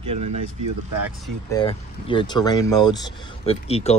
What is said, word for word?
Getting a nice view of the back seat there. Your terrain modes with eco